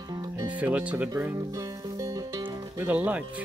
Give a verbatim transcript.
and fill it to the brim with a light